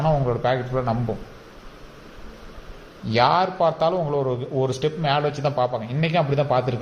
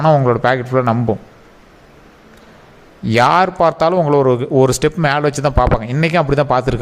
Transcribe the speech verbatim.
ஆனால் உங்களோட பேக்கெட் ஃபுல்லாக நம்பும். யார் பார்த்தாலும் உங்களை ஒரு ஒரு ஸ்டெப் மேலே வச்சு தான் பார்ப்பாங்க. இன்றைக்கும் அப்படி தான் பார்த்துருக்காங்க.